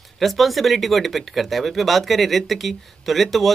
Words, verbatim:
Responsibility को depict करता है। वहीं पे बात करें रित्त की, तो रित्त वॉज